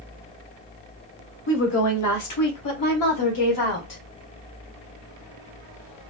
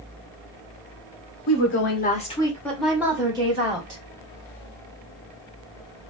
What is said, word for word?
We were going last week, but my mother gave out.